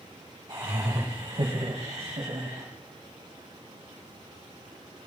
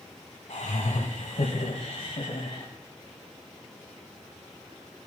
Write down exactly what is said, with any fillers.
(no speech)